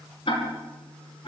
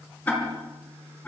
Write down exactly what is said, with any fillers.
(no speech)